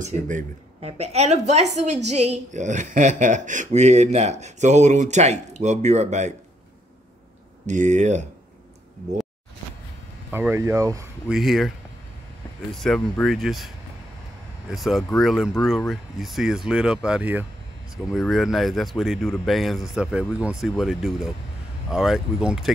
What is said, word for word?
Anniversary, baby. Happy anniversary, G. We here now. So hold on tight. We'll be right back. Yeah. Boy. All right, y'all. We here. It's Seven Bridges. It's a grill and brewery. You see it's lit up out here. It's going to be real nice. That's where they do the bands and stuff at. We're going to see what they do, though. All right. We're going to take